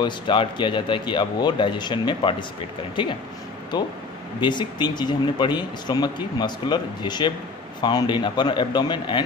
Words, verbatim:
Start किया जाता है कि अब वो डाइजेशन में पार्टिसिपेट करें। ठीक है, तो बेसिक तीन चीज़ें हमने पढ़ी स्टोमक की, muscular, J shaped, found in upper abdomen and